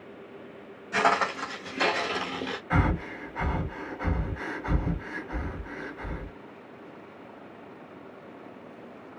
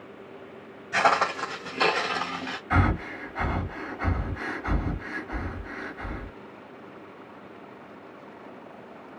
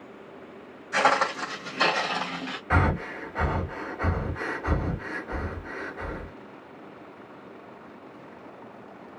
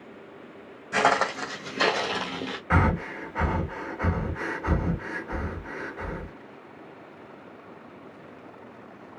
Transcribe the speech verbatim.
(no speech)